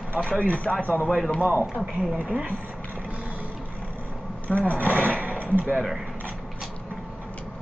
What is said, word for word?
I'll show you the sights on the way to the mall. Okay, I guess. Ah, better.